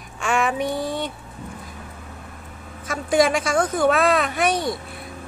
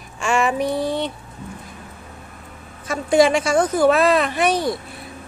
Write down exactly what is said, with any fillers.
มีคำเตือนนะคะก็คือว่าให้